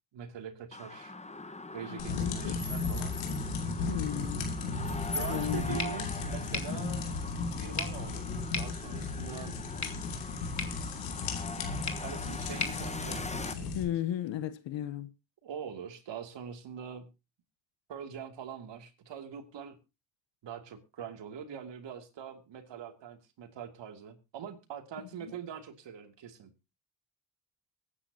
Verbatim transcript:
Metal'e kaçar. Rage Against the Machine falan. Grunge dediğimiz mesela Nirvana oluyor. Daha sonrasında Hı hı, evet biliyorum. o olur. Daha sonrasında Pearl Jam falan var. Bu tarz gruplar daha çok grunge oluyor. Diğerleri biraz daha metal, alternatif metal tarzı. Ama Hı alternatif hı. metali daha çok severim kesin.